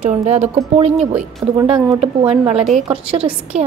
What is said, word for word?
ണ്ട് അതൊക്കെ പൊളിഞ്ഞു പോയി. അതുകൊണ്ട് അങ്ങോട്ട് പോകാൻ വളരെ കുറച്ച് റിസ്ക്കിയാണ്.